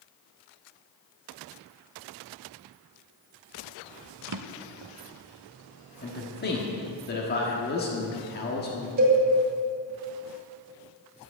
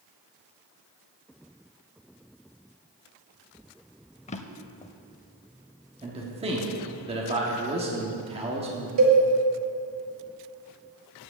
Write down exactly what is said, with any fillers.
And to think that if I had listened to Callus